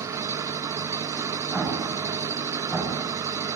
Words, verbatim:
(no speech)